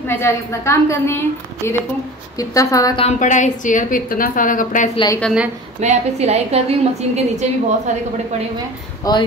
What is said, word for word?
मैं जा रही हूँ अपना काम करने। ये देखो कितना सारा काम पड़ा है, इस चेयर पे इतना सारा कपड़ा है, सिलाई करना है। मैं यहाँ पे सिलाई कर रही हूँ, मशीन के नीचे भी बहुत सारे कपड़े पड़े हुए हैं और